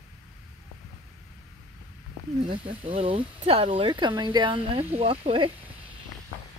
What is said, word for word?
Look at the little toddler coming down the walkway.